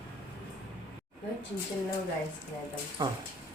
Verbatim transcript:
చిన్న చిన్నగా ice cream